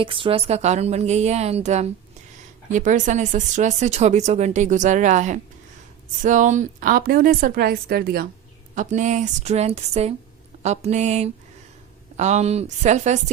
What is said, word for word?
एक स्ट्रेस का कारण बन गई है एंड um, ये पर्सन इस स्ट्रेस से चौबीसों घंटे गुजर रहा है. सो so, आपने उन्हें सरप्राइज कर दिया अपने स्ट्रेंथ से, अपने सेल्फ um, एस्टीम